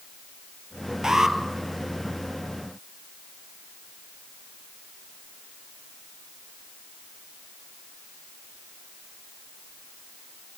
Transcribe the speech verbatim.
(no speech)